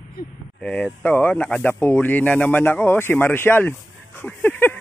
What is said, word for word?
Eto, nakadapuli na naman ako, si Marshall.